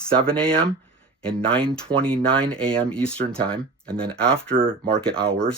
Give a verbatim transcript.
seven a m and nine twenty-nine a m Eastern time. And then after market hours,